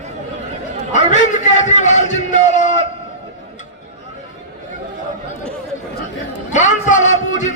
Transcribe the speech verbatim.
अरविंद केजरीवाल जिंदाबाद, मानसा बापू